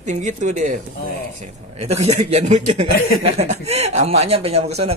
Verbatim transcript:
tim gitu deh. Oh. Itu kejadian lucu. Amaknya pengen ke sana.